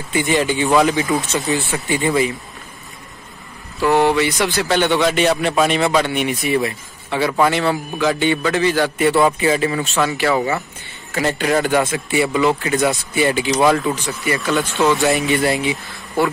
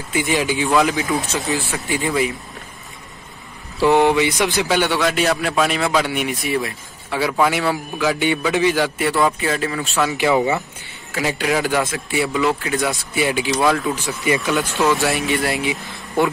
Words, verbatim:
सकती थी, हेड की वाल भी टूट सकती थी भाई। तो भाई सबसे पहले तो गाड़ी आपने पानी में बढ़नी नहीं चाहिए भाई। अगर पानी में गाड़ी बढ़ भी जाती है तो आपकी गाड़ी में नुकसान क्या होगा, कनेक्टर हट जा सकती है, ब्लॉक किट जा सकती है, हेड की वाल टूट सकती है, क्लच तो जाएंगी जाएंगी और